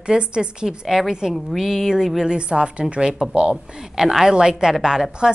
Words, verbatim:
This just keeps everything really, really soft and drapeable. And I like that about it. Plus,